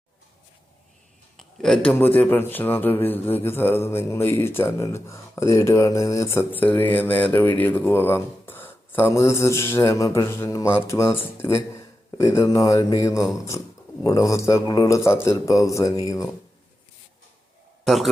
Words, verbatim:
ഏറ്റവും പുതിയ പെൻഷൻ റിവ്യൂസിലേക്ക് സ്വാഗതം. നിങ്ങൾ ഈ ചാനൽ ആദ്യമായിട്ട് കാണുന്നതിന് സബ്സ്ക്രൈബ് ചെയ്യാൻ. നേരെ വീഡിയോയിലേക്ക് പോകാം. സാമൂഹ്യ സുരക്ഷാ ക്ഷേമ പെൻഷൻ മാർച്ച് മാസത്തിലെ വിതരണം ആരംഭിക്കുന്നു. ഗുണഭോക്താക്കളുടെ കാത്തിരിപ്പ് അവസാനിക്കുന്നു. സർക്കാർ